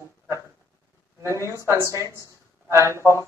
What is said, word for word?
represent. And then we use constraints and form of